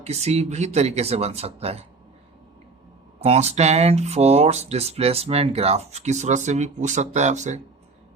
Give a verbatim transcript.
किसी भी तरीके से बन सकता है। कांस्टेंट फोर्स डिस्प्लेसमेंट ग्राफ की सूरत से भी पूछ सकता है आपसे।